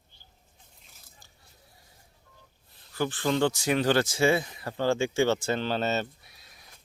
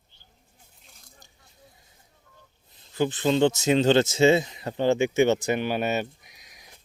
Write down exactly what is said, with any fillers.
খুব সুন্দর সিন ধরেছে, আপনারা দেখতে পাচ্ছেন। মানে